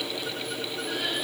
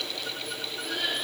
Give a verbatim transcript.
(no speech)